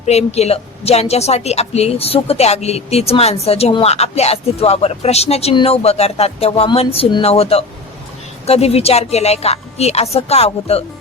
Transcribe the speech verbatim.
प्रेम केलं, ज्यांच्यासाठी आपली सुख त्यागली, तीच माणसं जेव्हा आपल्या अस्तित्वावर प्रश्नचिन्ह उभं करतात तेव्हा मन सुन्न होतं. कधी विचार केलाय का की असं का होतं?